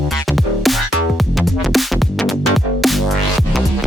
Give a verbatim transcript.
(no speech)